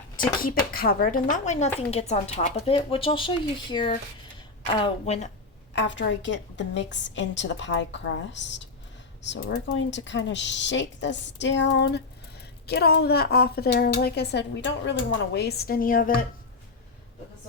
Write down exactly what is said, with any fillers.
to keep it covered, and that way nothing gets on top of it, which I'll show you here uh, when after I get the mix into the pie crust. So we're going to kind of shake this down, get all of that off of there. Like I said, we don't really want to waste any of it, because